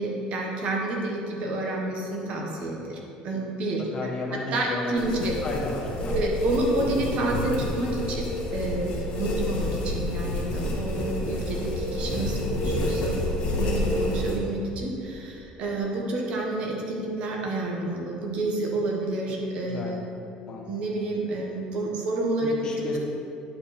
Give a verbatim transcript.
E yani, kendi dili gibi öğrenmesini tavsiye ederim. Ön bir Mutlaka bir yabancı hatta dil öğrenmesinde ikinci fayda var. Evet, onu o dili taze tutmak için, eee, unutmamak için, yani, o ülkedeki kişi nasıl konuşuyorsa onun gibi konuşabilmek için, eee, bu tür kendine etkinlikler ayarlamalı. Bu gezi olabilir, eee, Güzel, ne mantıklı. bileyim, eee, for forumlara Yurt dışı katılır gez